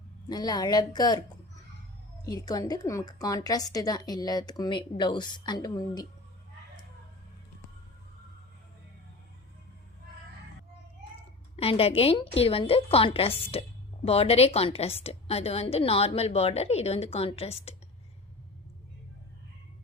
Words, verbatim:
நல்லா அழகாக இருக்கும். இதுக்கு வந்து நமக்கு கான்ட்ராஸ்ட்டு தான் எல்லாத்துக்குமே, ப்ளவுஸ் அண்டு முந்தி. அண்ட் அகெயின் இது வந்து கான்ட்ராஸ்ட்டு, பார்டரே கான்ட்ராஸ்ட்டு. அது வந்து நார்மல் பார்டர், இது வந்து கான்ட்ராஸ்ட்.